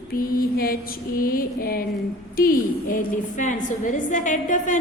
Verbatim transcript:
P H A N T, elephant. So where is the head of an